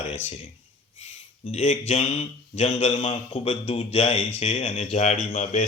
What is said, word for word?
રહે છે. એક જણ જંગલમાં ખૂબ જ દૂર જાય છે અને ઝાડીમાં બેસે